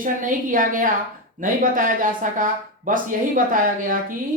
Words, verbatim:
नहीं किया गया, नहीं बताया जा सका, बस यही बताया गया कि